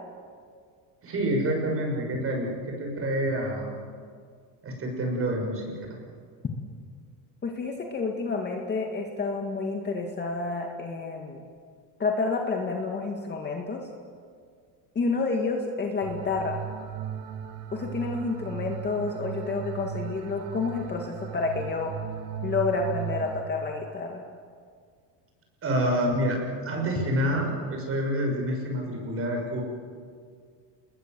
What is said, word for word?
Sí, exactamente. ¿Qué tal? ¿Qué te trae a, a este templo de música? Pues fíjese que últimamente he estado muy interesada en tratar de aprender nuevos instrumentos y uno de ellos es la guitarra. ¿Usted tiene los instrumentos o yo tengo que conseguirlos? ¿Cómo es el proceso para que yo logre aprender a tocar la guitarra? Ah, mira, antes que nada, pues obviamente te tienes que matricular al curso